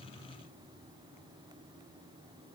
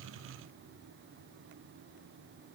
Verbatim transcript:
(no speech)